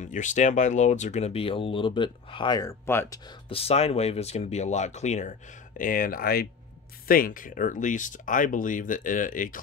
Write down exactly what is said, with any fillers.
Your standby loads are going to be a little bit higher, but the sine wave is going to be a lot cleaner. And I think, or at least I believe, that a, a